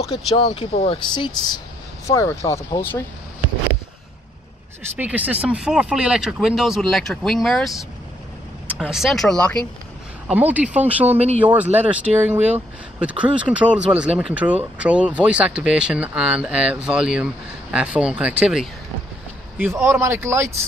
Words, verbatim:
Look at John Cooper Works seats, fire with cloth upholstery. Speaker system, four fully electric windows with electric wing mirrors, uh, central locking, a multifunctional Mini Yours leather steering wheel with cruise control as well as limit control, control voice activation and uh, volume uh, phone connectivity. You've automatic lights